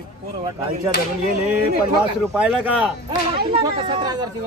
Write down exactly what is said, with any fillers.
कालच्या धरून गेले पन्नास रुपयाला का?